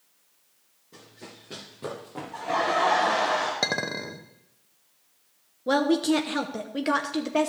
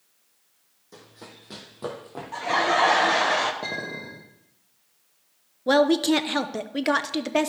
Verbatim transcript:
Well, we can't help it. We got to do the best